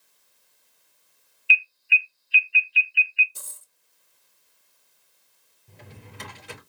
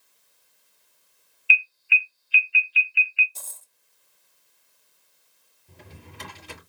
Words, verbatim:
(no speech)